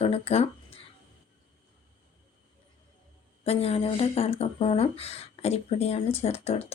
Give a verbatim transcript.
കൊടുക്കാം. അപ്പം ഞാനിവിടെ കാൽ കപ്പോളം അരിപ്പൊടിയാണ് ചേർത്ത് കൊടുത്തത്.